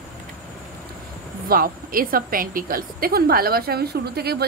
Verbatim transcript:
Wow, S of pentacles. দেখুন ভালোবাসা আমি শুরু থেকে